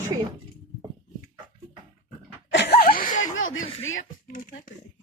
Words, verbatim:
Šī. Mums vajag vēl divas riepas, mums nepēc.